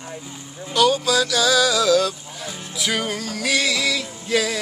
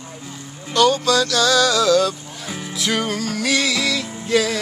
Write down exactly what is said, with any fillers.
Open up to me, yeah.